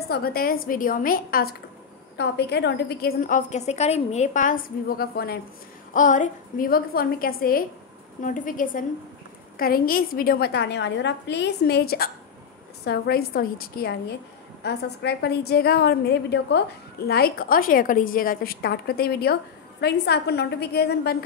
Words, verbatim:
स्वागत है इस वीडियो में। आज का टॉपिक है नोटिफिकेशन ऑफ कैसे करें। मेरे पास वीवो का फ़ोन है और वीवो के फ़ोन में कैसे नोटिफिकेशन करेंगे इस वीडियो में बताने वाली। और आप प्लीज़ मेरे सरप्राइज तो हिचकी आ रही है, सब्सक्राइब कर लीजिएगा और मेरे वीडियो को लाइक और शेयर कर लीजिएगा। तो स्टार्ट करते हैं वीडियो। फ्रेंड्स, आपको नोटिफिकेशन बंद